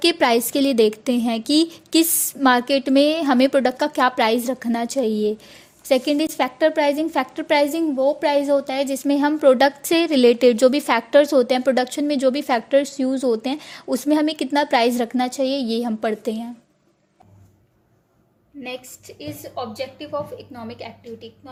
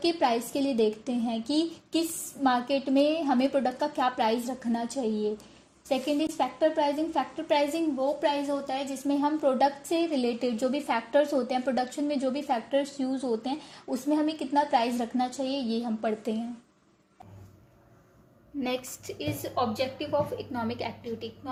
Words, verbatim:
के प्राइस के लिए देखते हैं कि किस मार्केट में हमें प्रोडक्ट का क्या प्राइस रखना चाहिए। Second is factor pricing. Factor pricing वो प्राइस होता है जिसमें हम प्रोडक्ट से रिलेटेड जो भी फैक्टर्स होते हैं, प्रोडक्शन में जो भी फैक्टर्स यूज़ होते हैं, उसमें हमें कितना प्राइस रखना चाहिए, ये हम पढ़ते हैं। Next is objective of economic activity.